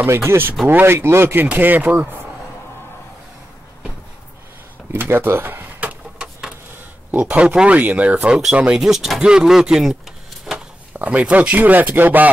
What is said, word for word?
I mean, just great looking camper. You've got the little potpourri in there, folks. I mean, just good looking. I mean, folks, you would have to go buy